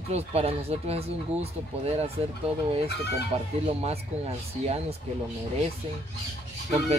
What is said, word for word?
Para nosotros es un gusto poder hacer todo esto, compartirlo más con ancianos que lo merecen, con